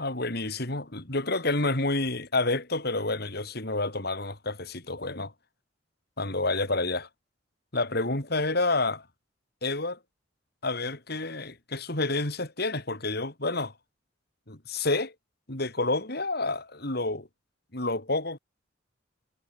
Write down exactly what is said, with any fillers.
Ah, buenísimo. Yo creo que él no es muy adepto, pero bueno, yo sí me voy a tomar unos cafecitos buenos cuando vaya para allá. La pregunta era, Edward, a ver qué, qué sugerencias tienes, porque yo, bueno, sé de Colombia lo, lo poco.